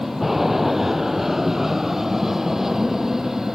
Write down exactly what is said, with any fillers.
(no speech)